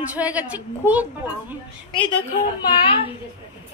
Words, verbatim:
হয়ে গেছে খুব গরম। এই দেখো মা